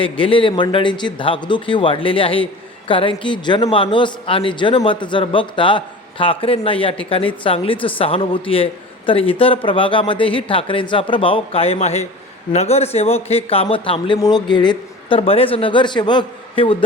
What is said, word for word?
गेलेले मंडळींची धाकधूक ही वाढलेली आहे, कारण की जनमानस आणि जनमत जर बघता ठाकरेंना या ठिकाणी चांगलीच सहानुभूती आहे, तर इतर प्रभागामध्येही ठाकरेंचा प्रभाव कायम आहे। नगरसेवक हे कामं थांबल्यामुळे गेलेत, तर बरेच नगरसेवक हे